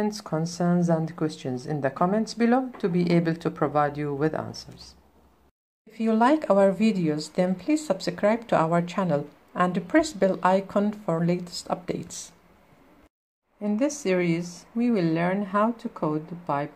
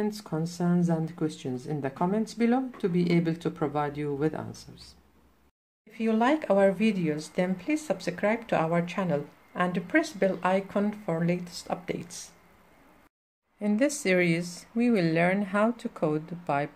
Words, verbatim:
concerns and questions in the comments below to be able to provide you with answers. If you like our videos, then please subscribe to our channel and press bell icon for latest updates. In this series, we will learn how to code by